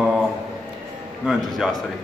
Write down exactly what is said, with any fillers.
No, non entusiasta di